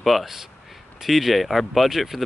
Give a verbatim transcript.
bus. T J, our budget for the